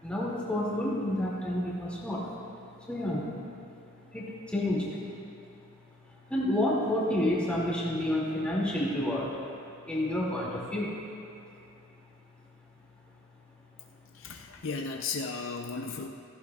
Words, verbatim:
Now it's possible, in that time it was not. So yeah, it changed. And what motivates ambition beyond financial reward, in your point of view? Yeah, that's uh, wonderful.